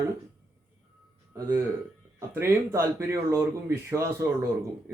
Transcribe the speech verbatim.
അത് അത്രയും താല്പര്യമുള്ളവർക്കും വിശ്വാസമുള്ളവർക്കും